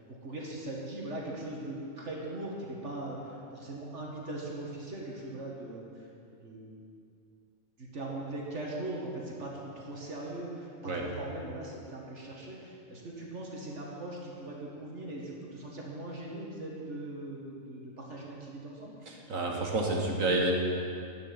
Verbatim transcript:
Pour courir six samedis, voilà, quelque chose de très court, qui n'est pas forcément invitation officielle, quelque chose voilà, de, de, du terme anglais casual, en fait c'est pas trop, trop sérieux, pas ouais. trop formel, voilà, c'est le terme que je cherchais. Est-ce que tu penses que c'est une approche qui pourrait te convenir et surtout te sentir moins gêné vis-à-vis de, de, de partager l'activité ensemble? Ah, franchement, c'est une super idée.